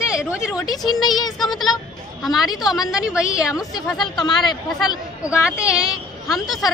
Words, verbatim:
रोजी रोटी छीन रही है। इसका मतलब हमारी तो आमदनी वही है, हम उससे फसल कमा रहे, फसल उगाते हैं हम तो।